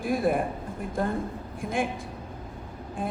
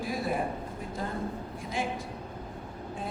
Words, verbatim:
do that if we don't connect